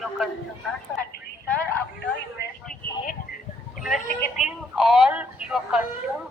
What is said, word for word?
concerns. Actually, sir, after investigate, investigating all your concerns,